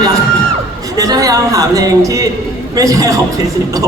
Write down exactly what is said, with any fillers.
เดี๋ยวจะพยายามหาเพลงที่ไม่ใช่ของคริสติโน